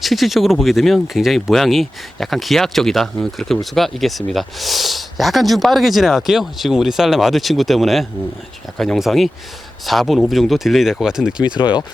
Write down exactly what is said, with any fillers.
실질적으로 보게 되면 굉장히 모양이 약간 기하학적이다, 음, 그렇게 볼 수가 있겠습니다. 약간 좀 빠르게 진행할게요. 지금 우리 살렘 아들 친구 때문에 음, 약간 영상이 사 분 오 분 정도 딜레이 될 것 같은 느낌이 들어요.